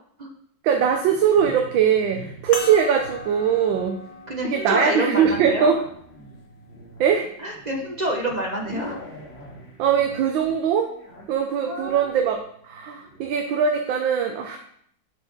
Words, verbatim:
그러니까 나 스스로 이렇게 푸시해가지고 그냥 이게 나야 되는 거예요? 예? 그냥 힘줘 이런 말만 해요? 아, 왜 그 정도? 그, 그, 그런데 막 이게 그러니까는 아,